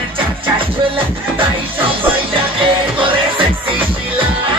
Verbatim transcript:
(no speech)